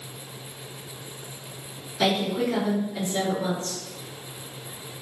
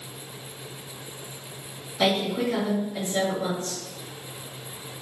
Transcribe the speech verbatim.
Bake in a quick oven and serve at once.